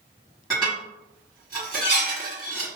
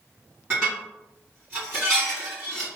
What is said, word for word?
(no speech)